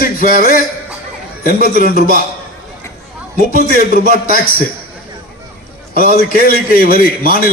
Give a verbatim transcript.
எண்பத்தி ரெண்டு ரூபாய் முப்பத்தி எட்டு ரூபாய் டாக்ஸ், அதாவது கேளிக்கை வரி மாநில